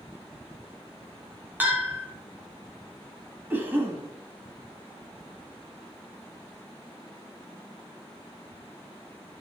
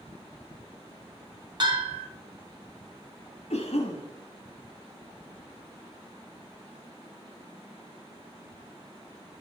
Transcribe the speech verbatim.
(no speech)